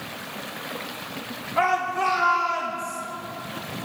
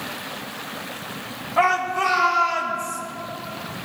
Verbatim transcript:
Advance!